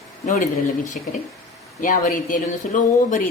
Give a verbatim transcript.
ನೋಡಿದ್ರಲ್ಲ ವೀಕ್ಷಕರೇ, ಯಾವ ರೀತಿಯಲ್ಲಿ ಒಂದು ಸುಲಭ